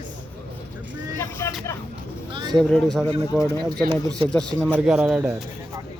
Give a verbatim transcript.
सेब रेडी सागर में कोड में। अब चलें फिर से जर्सी नंबर ग्यारह रेड है।